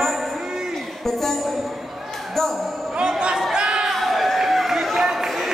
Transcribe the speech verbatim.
Go.